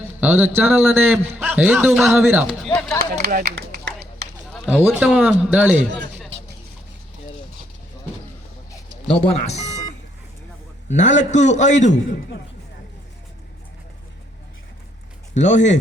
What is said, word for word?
The channel name Hindu Mahavira. Uttama Dali. No bonus. Nalaku Aidu. Lohe.